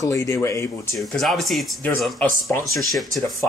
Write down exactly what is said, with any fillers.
Luckily, they were able to, because obviously it's, there's a, a sponsorship to the fight.